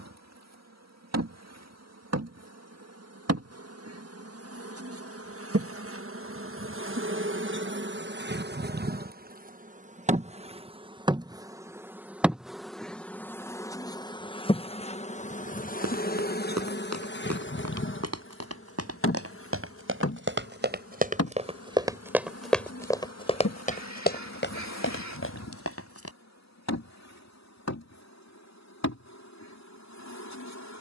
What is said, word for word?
(no speech)